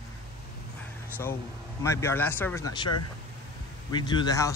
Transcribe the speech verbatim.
So might be our last service, not sure. Redo the house